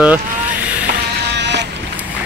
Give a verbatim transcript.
Uh.